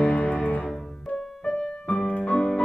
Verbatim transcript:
(no speech)